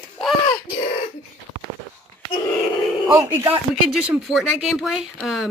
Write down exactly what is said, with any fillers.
Oh, it got. We could do some Fortnite gameplay. Um.